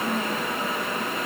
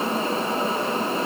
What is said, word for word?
(no speech)